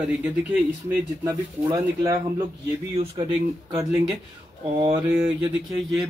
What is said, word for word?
करेंगे। देखिए इसमें जितना भी कूड़ा निकला है हम लोग ये भी यूज करेंगे कर लेंगे। और ये देखिए ये